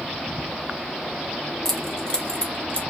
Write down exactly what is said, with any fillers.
(no speech)